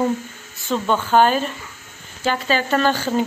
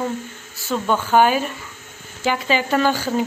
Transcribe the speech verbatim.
सुबह खैर, jak tak ten